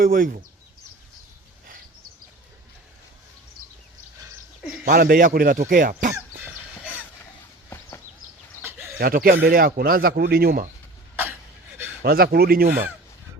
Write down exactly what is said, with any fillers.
hivyo hivyo. Mara mbele yako linatokea pap. Linatokea mbele yako, unaanza kurudi nyuma. Unaanza kurudi nyuma.